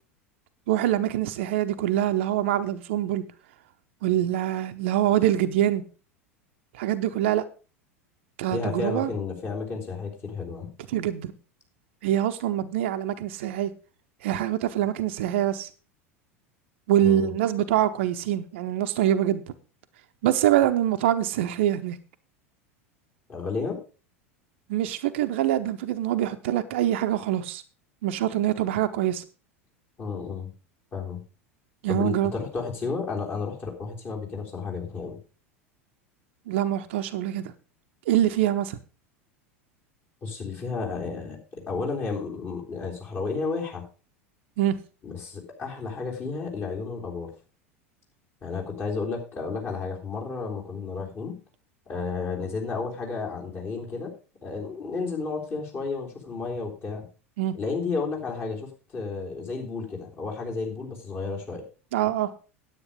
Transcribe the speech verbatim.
نروح الأماكن السياحية دي كلها، اللي هو معبد أبو سمبل، واللي هو وادي الجديان، الحاجات دي كلها لأ، فيها فيها كتجربة أماكن فيها أماكن سياحية كتير حلوة. كتير جدا. هي أصلا مبنية على الأماكن السياحية، هي حلاوتها في الأماكن السياحية بس. مم. والناس بتوعها كويسين، يعني الناس طيبة جدا. بس ابعد عن المطاعم السياحية هناك. غالية؟ مش فكرة غالية قد ما فكرة إن هو بيحط لك أي حاجة وخلاص، مش شرط إن هي تبقى حاجة كويسة. مم. فاهم. يعني طب أنا ال- أنت جربت. رحت واحد سيوة؟ أنا أنا رحت واحد سيوة قبل كده، بصراحة عجبتني أوي. لا، ما رحتهاش قبل كده. إيه اللي فيها مثلا؟ بص اللي فيها، آه، أولا هي م- يعني صحراوية واحة، مم. بس أحلى حاجة فيها العيون والآبار. يعني أنا كنت عايز أقول لك أقول لك على حاجة. في مرة لما كنا رايحين، آه نزلنا أول حاجة عند عين كده، آه ننزل نقعد فيها شوية ونشوف المية وبتاع. مم. العين دي أقول لك على حاجة، شفت آه زي البول كده، هو حاجة زي البول بس صغيرة شوية. آه، آه.